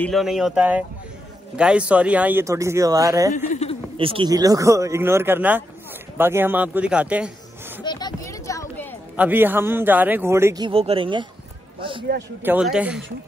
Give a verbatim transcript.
Helo नहीं होता है गाइस, सॉरी। हाँ ये थोड़ी सी गवार है, इसकी हीलो को इग्नोर करना। बाकी हम आपको दिखाते हैं, बेटा गिर जाओगे। अभी हम जा रहे हैं घोड़े की वो करेंगे, क्या बोलते हैं,